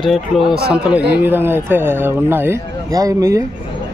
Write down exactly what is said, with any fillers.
రేట్లు సంతలో ఈ విధంగా అయితే ఉన్నాయి. యాభై మీ